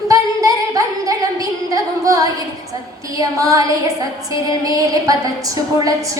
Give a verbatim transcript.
ബന്ദർ ബന്ദളം ബിന്ദവും വായിൽ സത്യമാലയ സച്ചിരൽ മേലെ പതച്ചു കുളച്ചു